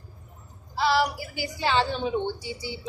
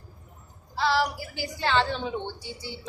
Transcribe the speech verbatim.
ഇത് ബേസിക്കലി ആദ്യം നമ്മളൊരു ഒ ടി ടി